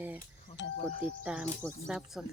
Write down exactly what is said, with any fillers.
กดติดตามกดซับสไครบ์